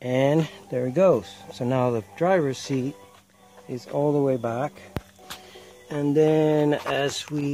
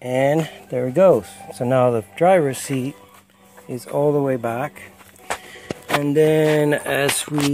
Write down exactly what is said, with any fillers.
And there it goes. So now the driver's seat is all the way back. And then as we